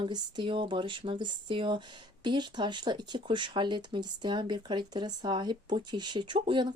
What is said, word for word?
istiyor, barışmak istiyor. Bir taşla iki kuş halletmek isteyen bir karaktere sahip bu kişi. Çok uyanık